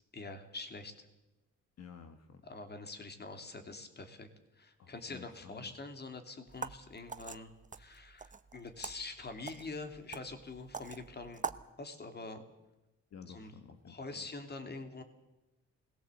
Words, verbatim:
eher schlecht. Ja, ja, schon. Aber wenn es für dich eine Auszeit ist, ist es perfekt. Auf Könntest du dir jeden dann Fall. vorstellen, so in der Zukunft irgendwann mit Familie, ich weiß nicht, ob du Familienplanung hast, aber Ja, so doch ein schon, auf jeden Fall. Häuschen dann irgendwo?